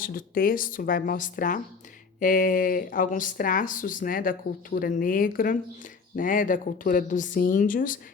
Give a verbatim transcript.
do texto vai mostrar é, alguns traços, né, da cultura negra, né, da cultura dos índios,